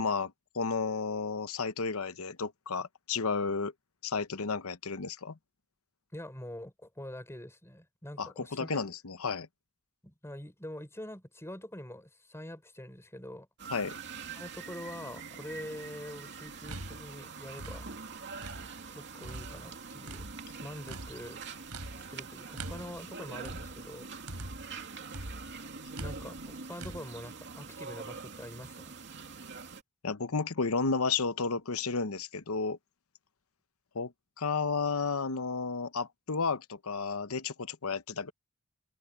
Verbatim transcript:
まあ、このサイト以外でどっか違うサイトでなんかやってるんですか？いや、もうここだけですね。なんあ、か、ここだけなんですね。はい。なんかいでも一応なんか違うところにもサインアップしてるんですけど、はい。このところはこれを集中的にやれば結構いいかなっていう満足するというか、他のところもあるんですけど、なんか他のところもなんかアクティブな場所ってありますか？いや、僕も結構いろんな場所を登録してるんですけど、他は、あの、アップワークとかでちょこちょこやってたぐ